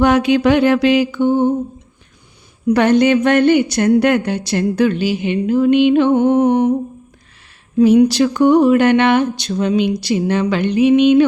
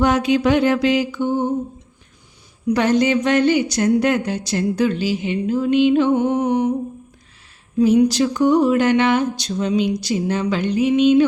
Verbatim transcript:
ವಾಗಿ ಬರಬೇಕು. ಬಲೆ ಬಲೆ ಚಂದದ ಚಂದುಳ್ಳಿ ಹೆಣ್ಣು ನೀನು, ಮಿಂಚು ಕೂಡ ನಾಚುವ ಮಿಂಚಿನ ಬಳ್ಳಿ ನೀನು.